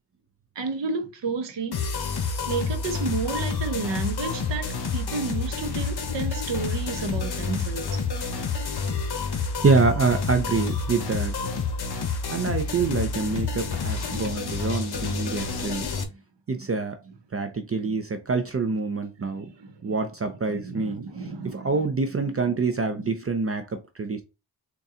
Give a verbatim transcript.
And if you look closely, makeup is more like a language that people use to tell, tell stories about themselves. Yeah, I agree with that. And I feel like a makeup has gone beyond being a trend. It's a practically is a cultural movement now. What surprised me, if how different countries have different makeup traditions.